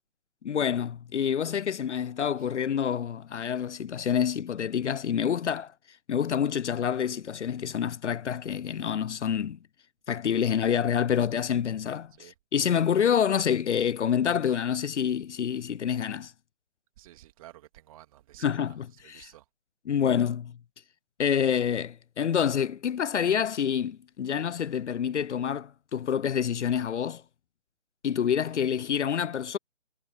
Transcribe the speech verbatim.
Bueno, y vos sabés que se me está ocurriendo a ver situaciones hipotéticas y me gusta, me gusta mucho charlar de situaciones que son abstractas, que, que no, no son factibles en la vida real, pero te hacen pensar. Sí, Y se me ocurrió, no sé, eh, comentarte una, no sé si, si, si tenés ganas. sí, sí, claro que tengo ganas. Decime nomás, estoy listo. Bueno, eh, entonces, ¿qué pasaría si ya no se te permite tomar tus propias decisiones a vos y tuvieras que elegir a una persona